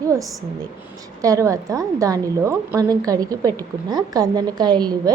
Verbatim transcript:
వస్తుంది. తర్వాత దానిలో మనం కడిగి పెట్టుకున్న కందనకాయ లివర్